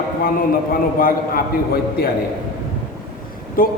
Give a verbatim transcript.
આપવાનો નફાનો ભાગ આપ્યો હોય ત્યારે તો